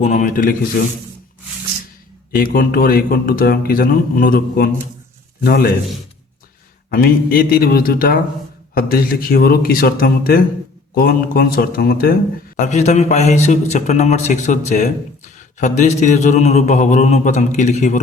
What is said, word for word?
কোণ আমি এটা লিখিছোঁ এই কোণটো আৰু এই কোণটো দ্বাৰা কি জানো অনুৰূপ কোণ নহ'লে আমি এই ত্ৰিভুজ দুটা সদৃশ লিখি পাৰোঁ কি চৰ্ত মতে কোণ কোণ চৰ্ত মতে তাৰপিছত আমি পাই আহিছোঁ চেপ্টাৰ নম্বৰ ছিক্সত যে সদৃশ ত্ৰিভুজৰ অনুৰূপ বাহুবোৰৰ অনুপাত আমি কি লিখিব